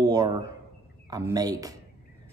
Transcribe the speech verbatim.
or I make